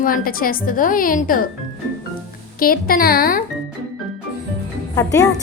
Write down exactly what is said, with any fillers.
వంట చేస్తుందో ఏంటో కీర్తన. అత్తయ్య